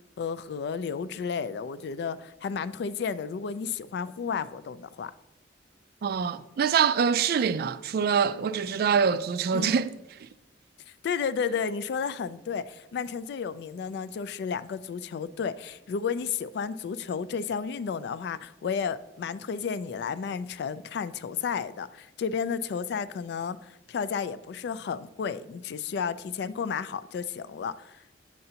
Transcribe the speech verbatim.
呃河流之类的，我觉得还蛮推荐的。如果你喜欢户外活动的话，哦，那像呃市里呢？除了我只知道有足球嗯。队。对对对对，你说的很对。曼城最有名的呢，就是两个足球队。如果你喜欢足球这项运动的话，我也蛮推荐你来曼城看球赛的。这边的球赛可能票价也不是很贵，你只需要提前购买好就行了。